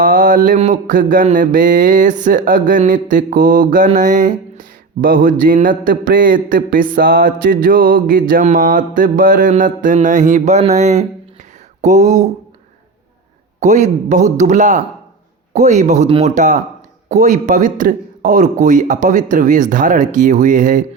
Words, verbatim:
काल मुख गण बेस अगणित को गणय, बहु जिनत प्रेत पिशाच जोग जमात बरनत नहीं बनय। को कोई बहुत दुबला, कोई बहुत मोटा, कोई पवित्र और कोई अपवित्र वेश धारण किए हुए है।